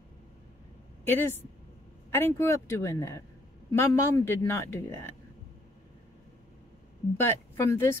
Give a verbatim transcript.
It is, I didn't grow up doing that. My mom did not do that. But from this